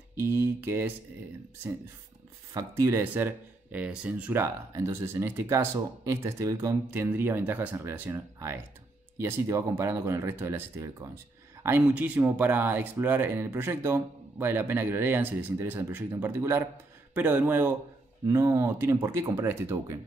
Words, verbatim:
y que es eh, factible de ser eh, censurada. Entonces en este caso esta stablecoin tendría ventajas en relación a esto. Y así te va comparando con el resto de las stablecoins. Hay muchísimo para explorar en el proyecto. Vale la pena que lo lean si les interesa el proyecto en particular. Pero de nuevo, no tienen por qué comprar este token.